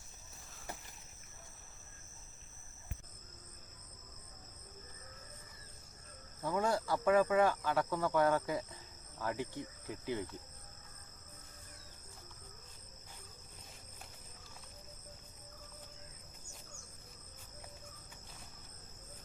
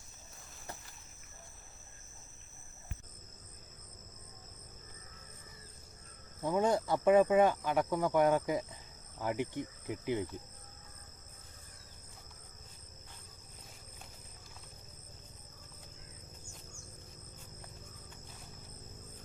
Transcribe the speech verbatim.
നമ്മൾ അപ്പോഴപ്പോഴ അടക്കുന്ന പയറൊക്കെ അടുക്കി കെട്ടി വയ്ക്കും.